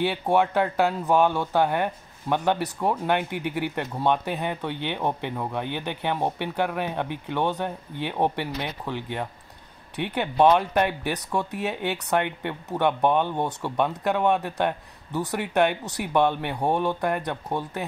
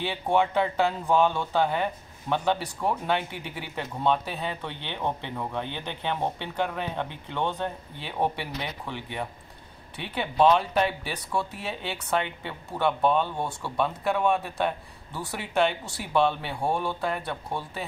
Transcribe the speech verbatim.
ये quarter turn वाल होता है, मतलब इसको नब्बे डिग्री पे घुमाते हैं तो ये ओपन होगा। ये देखें हम ओपन कर रहे हैं, अभी क्लोज है, ये ओपन में खुल गया। ठीक है, बॉल टाइप डिस्क होती है, एक साइड पे पूरा बॉल वो उसको बंद करवा देता है, दूसरी टाइप उसी बॉल में होल होता है, जब खोलते हैं